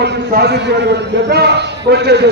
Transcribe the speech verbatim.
సాధించినటువంటి